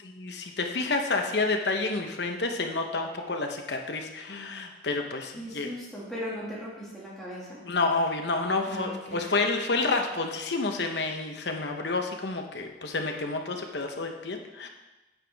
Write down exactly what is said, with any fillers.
Y si te fijas así a detalle en mi frente, se nota un poco la cicatriz, pero pues, Qué ye susto, pero no te rompiste la cabeza. No, obvio, no, no, fue Ah, pues okey. fue el fue el rasponcísimo, se me se me abrió así como que, pues, se me quemó todo ese pedazo de piel.